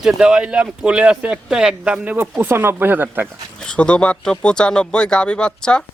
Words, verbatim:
দেওয়াইলাম কোলে আছে একটা, একদম নেব পঁচানব্বই হাজার টাকা, শুধুমাত্র পঁচানব্বই। গাভী বাচ্চা